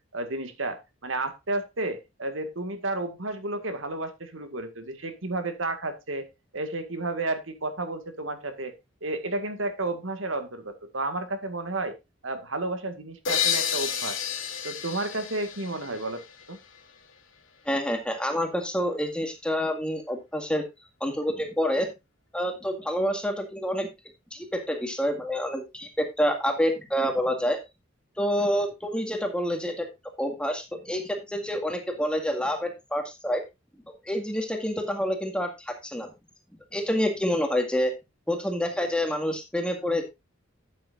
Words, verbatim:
আ জিনিসটা মানে আস্তে, আস্তে আ যে তুমি তার অভ্যাসগুলোকে ভালোবাসতে শুরু করেছো। যে সে কিভাবে চা খাচ্ছে, এ সে কিভাবে আরকি কথা বলছে তোমার সাথে। এ এটা কিন্তু একটা অভ্যাসের অন্তর্গত। তো আমার কাছে মনে হয় আ ভালোবাসা জিনিসটা আসলে একটা অভ্যাস। তো তোমার কাছে কি মনে হয় বলো তো? হ্যাঁ, হ্যাঁ, হ্যাঁ। আমার কাছেও এই জিনিসটা উম অভ্যাসের অন্তর্গতই পড়ে। আ তো ভালোবাসাটা কিন্তু অনেক ডিপ একটা বিষয়। মানে অনেক ডিপ একটা আবেগ আ বলা যায়। তো তুমি যেটা বললে যে এটা একটা অভ্যাস। তো এই ক্ষেত্রে যে অনেকে বলে যে লাভ এট ফার্স্ট সাইট, তো এই জিনিসটা কিন্তু তাহলে কিন্তু আর থাকছে না। তো এটা নিয়ে কি মনে হয় যে প্রথম দেখায় যায় মানুষ প্রেমে পড়ে